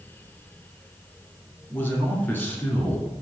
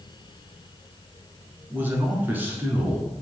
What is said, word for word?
Was an office still